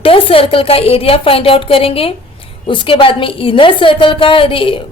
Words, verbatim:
Outer circle का area find out करेंगे। उसके बाद में इनर सर्कल का